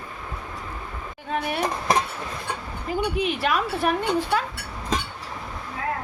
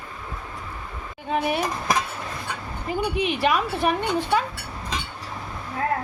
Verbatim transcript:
এখানে এগুলো কি জাম তো জাননি মুস্কান?